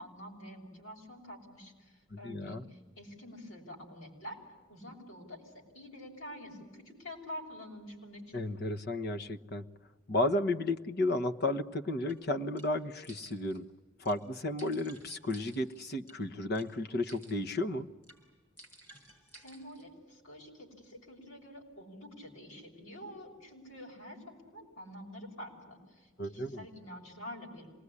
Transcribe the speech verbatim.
anlam ve motivasyon katmış. Hadi Örneğin ya. eski Mısır'da amuletler, Uzak Doğu'da ise iyi dilekler yazılı küçük kağıtlar kullanılmış bunun için. Enteresan gerçekten. Bazen bir bileklik ya da anahtarlık takınca kendimi daha güçlü hissediyorum. Farklı sembollerin psikolojik etkisi kültürden kültüre çok değişiyor mu? Sembollerin psikolojik etkisi kültüre göre oldukça değişebiliyor çünkü her toplumun anlamları farklı. Öyle mi? Kişisel inançlarla birlikte